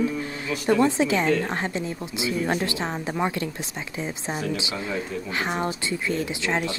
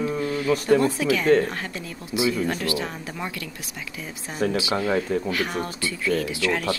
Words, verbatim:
But once again, I have been able to understand the marketing perspectives and how to create a strategy